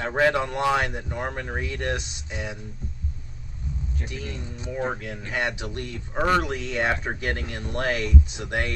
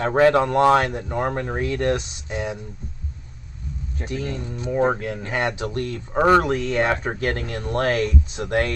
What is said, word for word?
I read online that Norman Reedus and Jeffrey Dean Morgan had to leave early after getting in late, so they